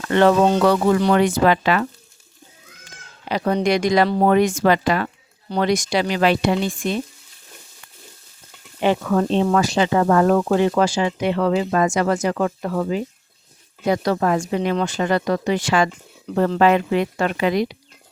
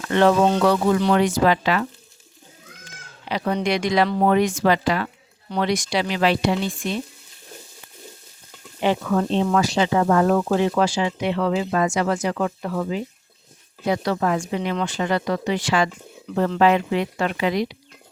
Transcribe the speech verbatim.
লবঙ্গ গোলমরিচ বাটা। এখন দিয়ে দিলাম মরিচ বাটা, মরিচটা আমি বাইটা নিছি। এখন এই মশলাটা ভালো করে কষাতে হবে, ভাজা ভাজা করতে হবে। যত ভাজবেন এই মশলাটা ততই স্বাদ বাইর হবে তরকারির।